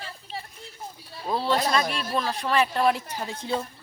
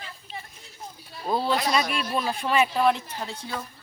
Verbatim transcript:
ও বলছে নাকি বন্যার সময় একটা বাড়ির ছাদে ছিল,